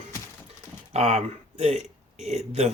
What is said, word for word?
Um, it, it, the